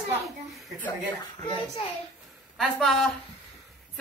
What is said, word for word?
Aspa, get it, get it. Aspa.